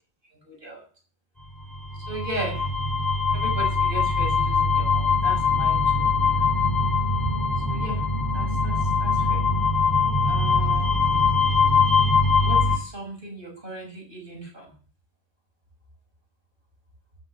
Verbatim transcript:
in good health. So yeah, everybody's biggest fear is losing their mom. That's mine too, you know. So yeah, that's that's that's fair. Um, what is something you're currently healing from?